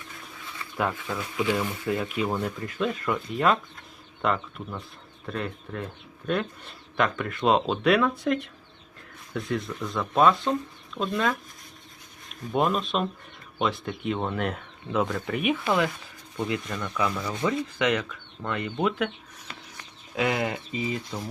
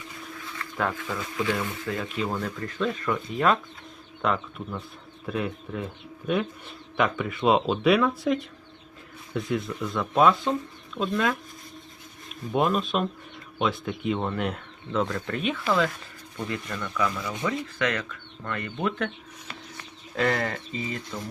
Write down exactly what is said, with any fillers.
Так, зараз подивимося, які вони прийшли, що і як. Так, тут у нас три, три, три. Так, прийшло одинадцять. Зі запасом одне. Бонусом. Ось такі вони добре приїхали. Повітряна камера вгорі, все як має бути. Е, і тому